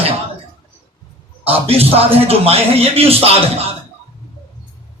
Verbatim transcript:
आप भी उस्ताद हैं, जो माए हैं ये भी उस्ताद हैं।